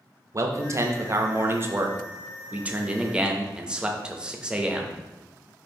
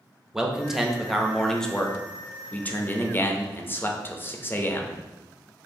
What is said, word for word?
Well content with our morning's work, we turned in again and slept till six a m